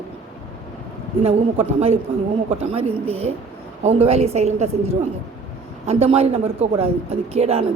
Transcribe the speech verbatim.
இந்த ஊமை கொட்டை மாதிரி இருப்பாங்க, ஊமை கொட்டை மாதிரி இருந்து அவங்க வேலையை சைலண்ட்டாக செஞ்சுருவாங்க. அந்த மாதிரி நம்ம இருக்கக்கூடாது, அது கேடானது.